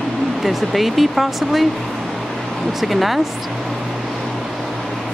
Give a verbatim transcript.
There's a baby, possibly. Looks like a nest.